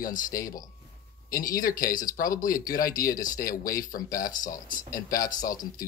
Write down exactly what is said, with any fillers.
unstable. In either case, it's probably a good idea to stay away from bath salts and bath salt enthusiasts.